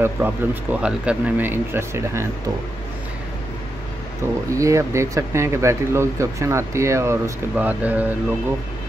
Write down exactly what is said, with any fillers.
problems को हल करने में इंटरेस्टेड हैं तो तो ये आप देख सकते हैं कि बैटरी लो की ऑप्शन आती है और उसके बाद लोगो